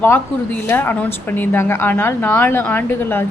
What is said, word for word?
வாக்குறுதியில் announce பண்ணியிருந்தாங்க. ஆனால் நாலு ஆண்டுகளாக